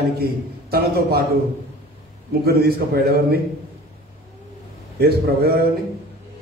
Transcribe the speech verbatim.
తనతో పాటు ముగ్గురు తీసుకుపోయాడు. ఎవరిని? యేసు ప్రభు. ఎవరిని?